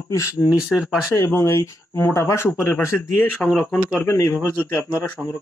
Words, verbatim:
Piece নিচের পাশে এবং এই মোটা পাশ উপরের পাশে দিয়ে সংরক্ষণ করবেন। এইভাবে যদি আপনারা সংরক্ষণ